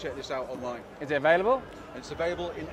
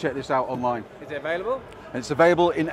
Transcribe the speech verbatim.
Check this out online. Is it available? It's available in